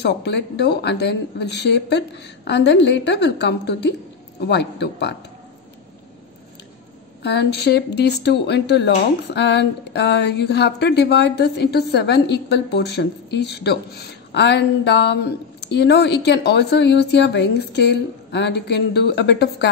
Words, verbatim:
chocolate dough, and then we'll shape it, and then later we'll come to the white dough part and shape these two into logs, and uh, you have to divide this into seven equal portions each dough. And um, you know, you can also use your weighing scale, and you can do a bit of